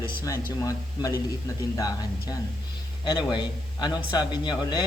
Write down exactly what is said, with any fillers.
establishment, yung mga maliliit na tindahan dyan. Anyway, anong sabi niya ulit?